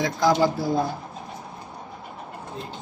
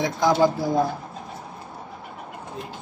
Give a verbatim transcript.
একটা কাবার দেওয়া।